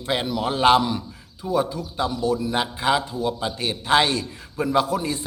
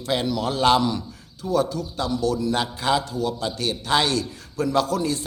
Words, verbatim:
แฟนหมอลำทั่วทุกตำบลนะคะทั่วประเทศไทยเพิ่นว่าคนอีสาน